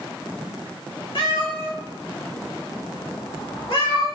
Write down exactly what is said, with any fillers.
(no speech)